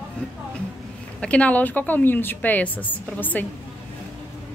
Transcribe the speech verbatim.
Aqui na loja, qual que é o mínimo de peças pra você?